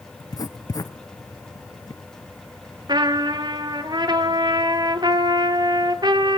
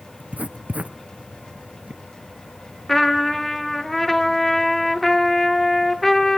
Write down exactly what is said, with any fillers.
(no speech)